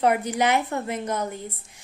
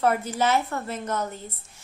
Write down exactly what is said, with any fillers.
for the life of Bengalis.